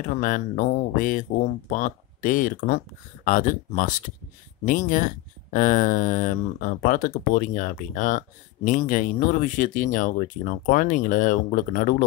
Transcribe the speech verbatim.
Spiderman no வே home பார்த்தே இருக்கணும், அது மஸ்ட். நீங்கள் படத்துக்கு போகிறீங்க அப்படின்னா நீங்கள் இன்னொரு விஷயத்தையும் ஞாபகம் வச்சுக்கணும். குழந்தைங்கள உங்களுக்கு நடுவில்